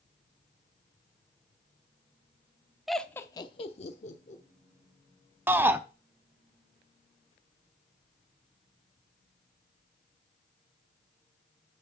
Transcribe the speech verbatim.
Ah!